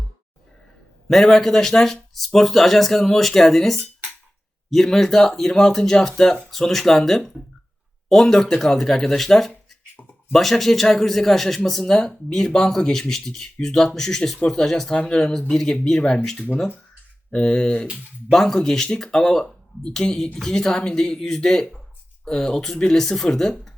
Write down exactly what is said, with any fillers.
Merhaba arkadaşlar, Sportuto Ajans kanalıma hoş geldiniz. yirmi altıncı hafta sonuçlandı. on dörtte kaldık arkadaşlar. Başakşehir Çaykur Rize karşılaşmasında bir banko geçmiştik. yüzde altmış üç ile Sportuto Ajans tahmin oranımız bir, bir vermişti bunu. Ee, banko geçtik ama ikinci, ikinci tahminde yüzde otuz bir ile sıfırdı.